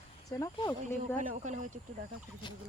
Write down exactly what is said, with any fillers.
চেনা কেউ ওখানে ওখানে হয়তো একটু দেখা শুরু করে